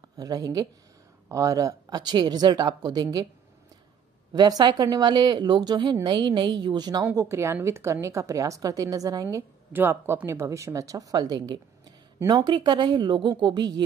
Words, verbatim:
रहेंगे और अच्छे रिजल्ट आपको देंगे। व्यवसाय करने वाले लोग जो हैं नई नई योजनाओं को क्रियान्वित करने का प्रयास करते नजर आएंगे, जो आपको अपने भविष्य में अच्छा फल देंगे। नौकरी कर रहे लोगों को भी ये